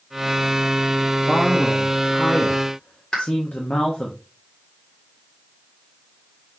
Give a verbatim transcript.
Far away, higher, seemed the mouth of